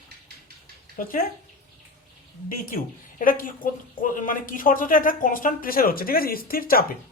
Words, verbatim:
হচ্ছে D Q. এটা কি মানে কি শর্ত হচ্ছে, এটা কনস্ট্যান্ট প্রেসার হচ্ছে, ঠিক আছে, স্থির চাপে।